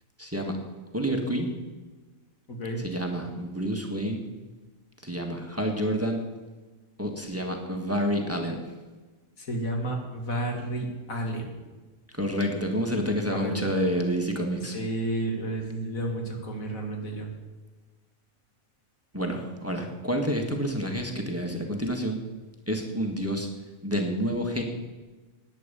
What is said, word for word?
Se llama Oliver Queen, Ok. se llama Bruce Wayne, se llama Hal Jordan o se llama Barry Allen. Se llama Barry Allen. Correcto, ¿cómo se nota que sabe mucho Correcto. de, de D C Comics? Sí, pues, leo muchos cómics realmente yo. Bueno, ahora, ¿cuál de estos personajes que te voy a decir a continuación es un dios del nuevo gen?